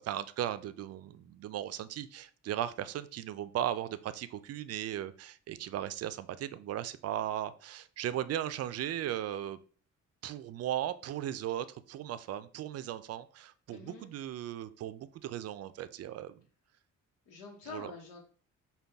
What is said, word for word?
enfin en tout cas de de mon de mon ressenti, des rares personnes qui ne vont pas avoir de pratique aucune et heu et qui va rester à s'empâter donc voilà, c'est pas j'aimerais bien en changer, heu, pour moi, pour les autres, pour ma femme, pour mes enfants, pour beaucoup Mmh. de pour beaucoup de raisons en fait, il y a, voilà. J'entends, hein, j'en